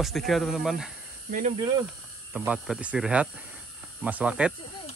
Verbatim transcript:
Pos tiga teman-teman. Minum dulu. Tempat buat istirahat. Mas Waket.